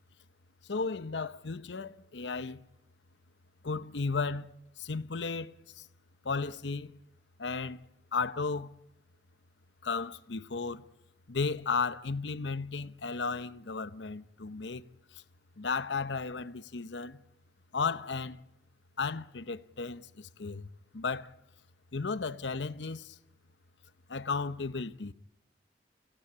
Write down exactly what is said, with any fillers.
So, in the future, A I could even simulate policy and auto comes before they are implementing, allowing government to make data driven decision on an unpredictable scale. But you know the challenge is accountability.